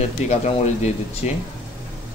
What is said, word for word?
একটি কাঁচামরিচ দিয়ে দিচ্ছি।